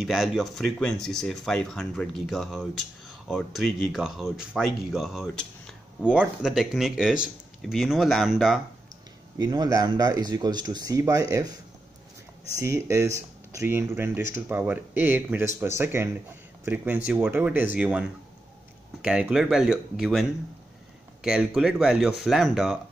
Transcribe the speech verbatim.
the value of frequency, say five hundred gigahertz or three gigahertz, five gigahertz. What the technique is, we know lambda, we know lambda is equals to C by F. C is three into ten raised to the power eight meters per second. Frequency, whatever it is given, calculate value given, calculate value of lambda